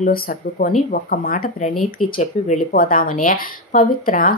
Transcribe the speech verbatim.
లో సర్దుకొని ఒక్క మాట ప్రణీత్కి చెప్పి వెళ్ళిపోదామని పవిత్ర